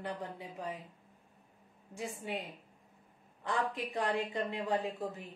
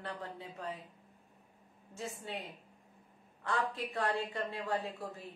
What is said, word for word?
न बनने पाए, जिसने आपके कार्य करने वाले को भी